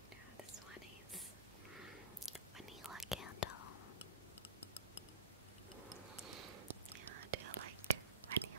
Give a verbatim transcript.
This one is vanilla candle. Yeah, I do like vanilla.